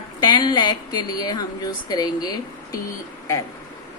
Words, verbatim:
Ten lakh के लिए हम यूज करेंगे टी एल।